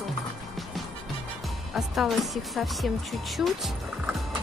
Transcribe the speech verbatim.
Осталось их совсем чуть-чуть.